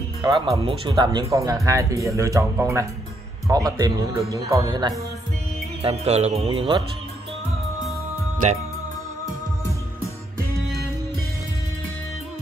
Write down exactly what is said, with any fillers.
Các bác mà muốn sưu tầm những con ngàn hai thì lựa chọn con này, khó mà tìm những được những con như thế này. Tem cờ là còn nguyên hết, đẹp.